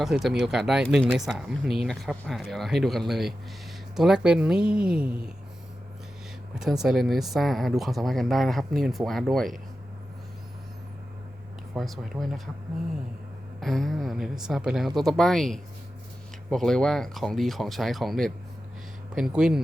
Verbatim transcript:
ก็คือจะมีโอกาสได้หนึ่งในสามนี้นะครับอ่าเดี๋ยวเราให้ดูกันเลยตัวแรกเป็นนี่แพทเทิร์นไซเลนิซ่าดูความสามารถกันได้นะครับนี่เป็นฟูลอาร์ตด้วยฟอยล์สวยด้วยนะครับนี่อ่าเนลิซ่าไปแล้วตัวต่อไปบอกเลยว่าของดีของใช้ของเด็ดเพนกวิน